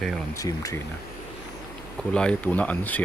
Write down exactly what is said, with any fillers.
on gym trainer khulai tuna an sia